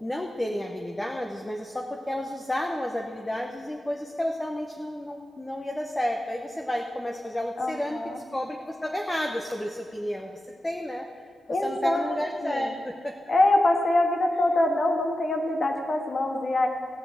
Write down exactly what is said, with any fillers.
não terem habilidades, mas é só porque elas usaram as habilidades em coisas que elas realmente não, não, não ia dar certo. Aí você vai e começa a fazer aula de cerâmica uhum. e descobre que você estava errada sobre a sua opinião. Você tem, né? Você Exatamente. Não estava no lugar certo. É, eu passei a vida toda, não, não tenho habilidade com as mãos. E aí,